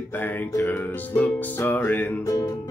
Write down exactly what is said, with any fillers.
Bankers' looks are in.